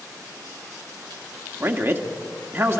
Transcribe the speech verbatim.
Render it? How's